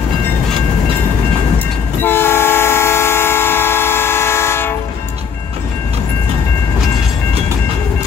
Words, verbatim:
(no speech)